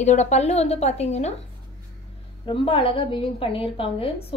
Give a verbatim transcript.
இதோட பல்லு வந்து பாத்தீங்கன்னா ரொம்ப அழகா வீவிங் பண்ணியிருக்காங்க.